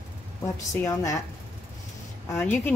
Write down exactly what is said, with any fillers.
We'll have to see on that. Uh, you can